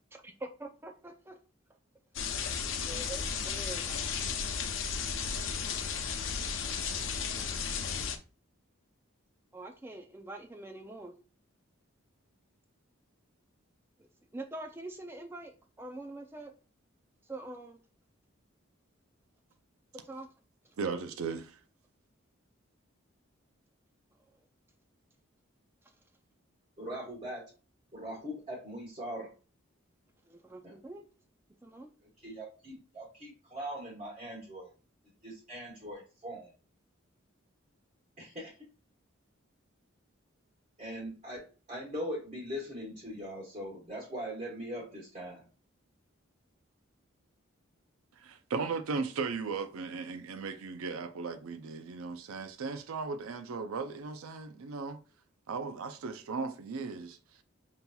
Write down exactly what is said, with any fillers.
Oh, I can't invite him anymore. Nathar, can you send an invite or Monumental? So, um, Nathar? Yeah, I just did. Rahubat, Rahub at Muisar. Okay, y'all keep y'all keep clowning my Android, this Android phone. And I I know it be listening to y'all, so that's why it let me up this time. Don't let them stir you up and, and, and make you get Apple like we did. You know what I'm saying? Stand strong with the Android, brother. You know what I'm saying? You know, I was I stood strong for years.